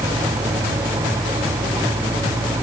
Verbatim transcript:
(no speech)